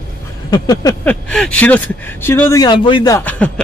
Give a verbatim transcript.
신호등, 신호등이 안 보인다.